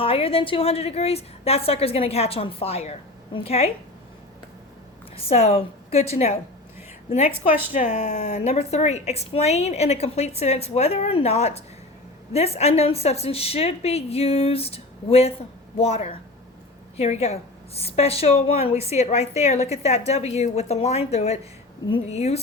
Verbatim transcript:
higher than two hundred degrees, that sucker's going to catch on fire. Okay? So, good to know. The next question, number three, explain in a complete sentence whether or not this unknown substance should be used with water. Here we go. Special one. We see it right there. Look at that W with the line through it. Use